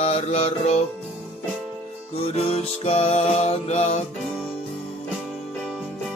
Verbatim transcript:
Biarlah Roh Kudus kan aku